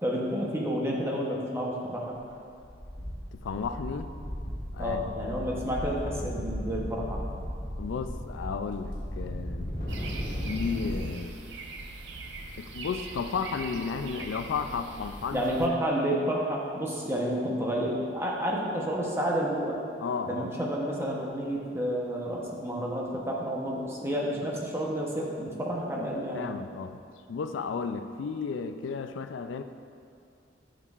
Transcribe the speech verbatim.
طب انت في اغنيه كده اول ما تسمعها بتفرحك؟ تفرحني. اه يعني اول ما تسمعها كده تحس بالفرحه. بص هقول لك دي. بص تفرحني يعني لو فرحه فرحان يعني فرحه اللي هي فرحه، بص يعني ممكن تغير، عارف انت شعور السعاده اللي هو اه لما اه تشغل مثلا اغنيه آه، رقص مهرجانات بتاعت رمضان، بص هي مش نفس الشعور ده، بس هي بتفرحك على الاقل يعني. فاهمك اه. بص اقول لك في كده شويه اغاني